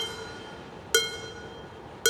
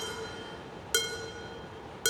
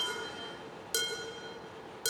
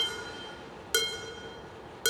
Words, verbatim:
(no speech)